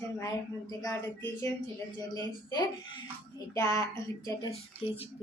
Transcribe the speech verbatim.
মায়ের ফোন থেকে অর্ডার দিয়েছিলাম, সেটা চলে এসছে। এটা হচ্ছে একটা স্কেচ